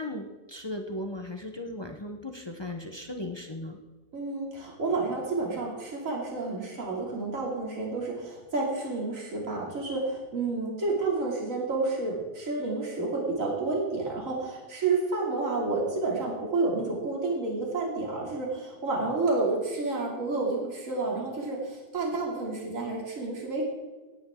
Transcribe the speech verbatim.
饭吃的多吗？还是就是晚上不吃饭，只吃零食呢？嗯，我晚上基本上吃饭吃的很少，就可能大部分的时间都是在吃零食吧。就是，嗯，就是大部分的时间都是吃零食会比较多一点。然后吃饭的话，我基本上不会有那种固定的一个饭点儿，就是我晚上饿了我就吃呀，不饿我就不吃了。然后就是大大部分的时间还是吃零食为主。